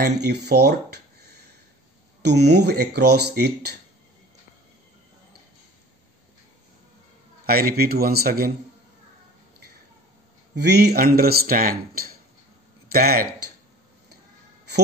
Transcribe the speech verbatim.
an effort to move across it. I repeat once again. We understand that